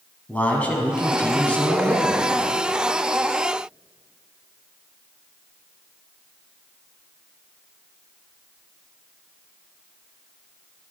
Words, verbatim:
Why should we continue so long?